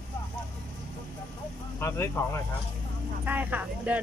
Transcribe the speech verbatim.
มาซื้อของหน่อยครับใช่ค่ะเดิน